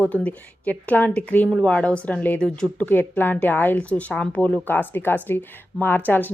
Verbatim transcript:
పోతుంది. ఎట్లాంటి క్రీములు వాడవసరం లేదు. జుట్టుకు ఎట్లాంటి ఆయిల్స్, షాంపూలు కాస్ట్లీ కాస్ట్లీ మార్చాల్సిన